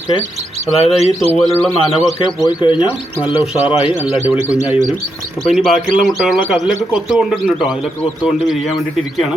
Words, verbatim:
Okay, അതായത് ഈ തൂവലുള്ള നനവൊക്കെ പോയി കഴിഞ്ഞാൽ നല്ല ഉഷാറായി നല്ല അടിപൊളി കുഞ്ഞായി വരും. അപ്പോൾ ഇനി ബാക്കിയുള്ള മുട്ടകളിലൊക്കെ അതിലൊക്കെ കൊത്തു കൊണ്ടിട്ടുണ്ട് കേട്ടോ, അതിലൊക്കെ കൊത്തുകൊണ്ട് വിരിയാൻ വേണ്ടിയിട്ട് ഇരിക്കുകയാണ്.